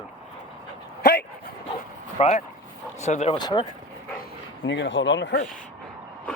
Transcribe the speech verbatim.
Hey! Right? So there was her. And you're going to hold on to her.